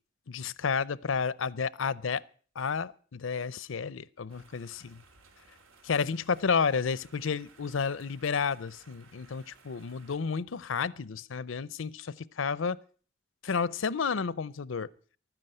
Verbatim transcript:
discada para A D S L, alguma coisa assim. Que era vinte e quatro horas, aí você podia usar liberado, assim. Então, tipo, mudou muito rápido, sabe? Antes a gente só ficava final de semana no computador.